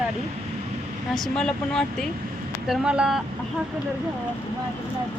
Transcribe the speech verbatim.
साडी अशी मला पण वाटते. तर मला हा कलर घ्यावा वाटतो.